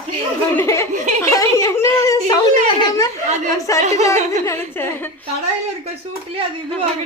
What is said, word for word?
கடையில இருக்க ஷூட்லயே அது இதுவாக